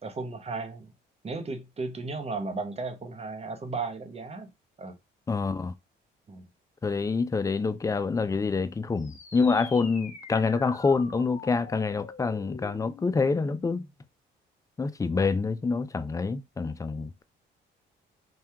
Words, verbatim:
iPhone hai, nếu tôi tôi tôi nhớ không làm là bằng cái iPhone hai, iPhone ba là giá. Ờ. Ờ, Ừ. thời đấy thời đấy Nokia vẫn là cái gì đấy kinh khủng, nhưng mà iPhone càng ngày nó càng khôn, ông Nokia càng ngày nó càng càng nó cứ thế thôi, nó cứ nó chỉ bền thôi chứ nó chẳng ấy chẳng chẳng